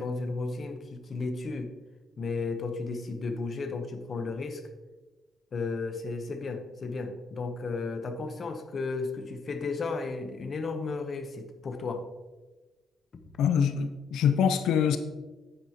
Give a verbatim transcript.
dans une routine qui, qui les tue, mais toi tu décides de bouger, donc tu prends le risque. Euh, c'est, c'est bien, c'est bien. Donc, tu as conscience que ce que tu fais déjà est une énorme réussite pour toi. Euh, Je, je pense que